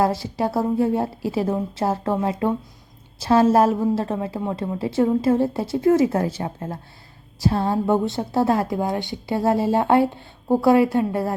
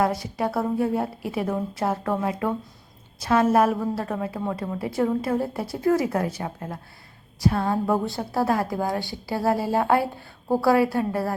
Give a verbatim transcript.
चार शिट्ट्या करून घेऊयात। इथे दोन चार टोमॅटो छान लाल बुंद टोमॅटो मोठे मोठे चिरून ठेवले, त्याची प्युरी करायची आपल्याला। छान बघू शकता दहा ते बारा शिट्ट्या झालेल्या आहेत। कुकरही थंड झाले।